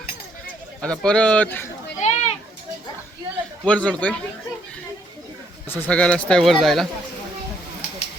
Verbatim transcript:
आता परत वर चढतोय. असं सगळा रस्ता आहे वर जायला.